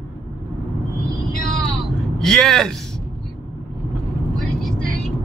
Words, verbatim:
No. Yes. What did you say?